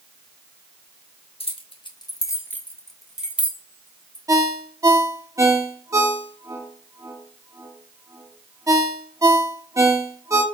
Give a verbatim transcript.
(no speech)